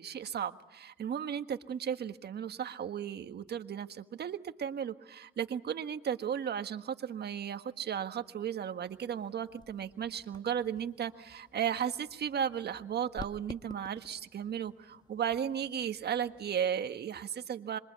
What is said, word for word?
شيء صعب، المهم إن أنت تكون شايف اللي بتعمله صح و وترضي نَفْسك، وده اللي أنت بتعمله، لكن كون إن أنت تقول له عشان خاطر ما ياخدش على خاطره ويزعل وبعد كده موضوعك أنت ما يكملش لمجرد إن أنت آآ حسيت فيه بقى بالإحباط أو إن أنت ما عرفتش تكمّله، وبعدين ييجي يسألك ي يحسسك بقى